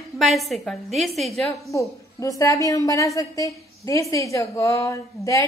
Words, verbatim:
bicycle. This is a book. दूसरा भी हम बना सकते, this is a girl, that